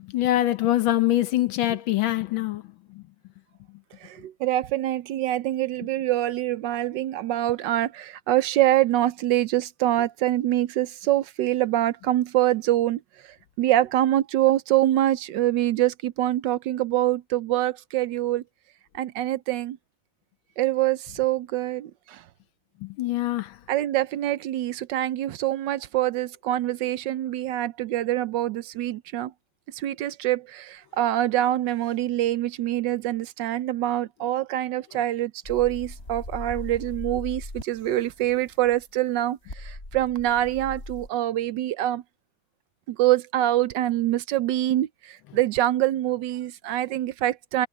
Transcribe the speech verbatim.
Yeah, that was amazing chat we had now. Definitely, I think it'll be really revolving about our, our shared nostalgic thoughts, and it makes us so feel about comfort zone. We have come up to so much. uh, We just keep on talking about the work schedule and anything. It was so good. Yeah, I think definitely. So thank you so much for this conversation we had together about the sweet drum, sweetest trip uh, down memory lane, which made us understand about all kind of childhood stories of our little movies, which is really favorite for us till now, from Narya to uh, baby. Um, goes out and mister Bean, the jungle movies. I think if I start